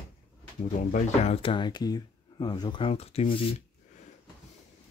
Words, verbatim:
We moeten wel een beetje uitkijken hier. Nou, dat is ook hout getimmerd hier.